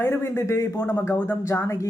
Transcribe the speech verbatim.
பைரவி இந்த டே இப்போ நம்ம கௌதம் ஜானகி